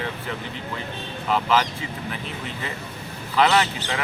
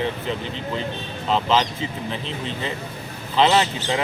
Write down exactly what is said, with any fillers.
तरफ से अभी भी कोई बातचीत नहीं हुई है। हालांकि तरह